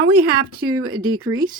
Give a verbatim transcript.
Now we have to decrease.